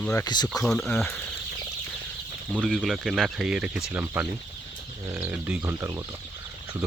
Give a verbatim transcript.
আমরা কিছুক্ষণ মুরগিগুলোকে না খাইয়ে রেখেছিলাম পানি দুই ঘন্টার মতো। শুধু